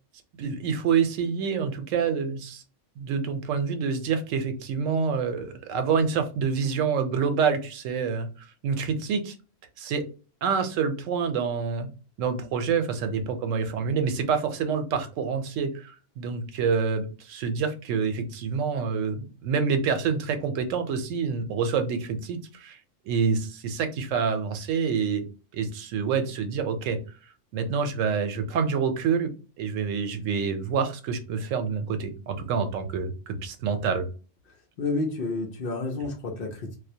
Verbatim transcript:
Il faut essayer en tout cas de s de ton point de vue, de se dire qu'effectivement, heu, avoir une sorte de vision, heu, globale, tu sais, heu, une critique, c'est un seul point dans dans le projet, enfin ça dépend comment il est formulé, mais c'est pas forcément le parcours entier. Donc heu, se dire qu'effectivement, heu, même les personnes très compétentes aussi, mmh, reçoivent des critiques et c'est ça qui fait avancer et et de se ouais, de se dire: «OK, maintenant je vais je vais prendre du recul et je vais je vais voir ce que je peux faire de mon côté», en tout cas en tant que que psy mental. Oui, oui, tu tu as raison. Je crois que la critique